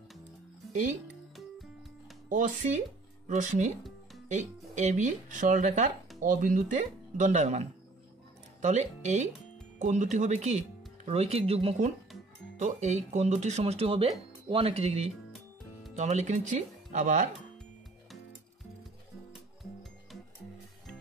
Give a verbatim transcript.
এই ওসি রশ্মি এই এবি সরলরেখার অবিন্দুতে দণ্ডায়মান। তাহলে এই কোণ দুটি হবে কি রৈখিক যুগ্মকোণ। তো এই কোণ দুটির সমষ্টি হবে ওয়ান এইটি ডিগ্রি। তো আমরা লিখে নিচ্ছি আবার